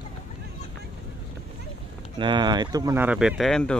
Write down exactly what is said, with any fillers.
Nah, itu Menara B T N tuh.